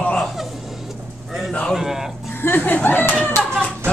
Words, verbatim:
아, 나오네.